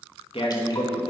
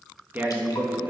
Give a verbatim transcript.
Yeah, Jacob.